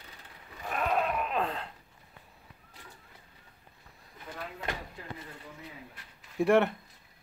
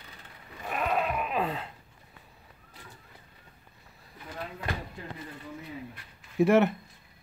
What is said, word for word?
इधर